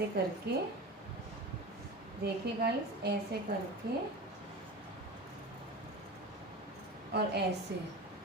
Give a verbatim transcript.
ऐसे करके देखिए गाइस, ऐसे करके और ऐसे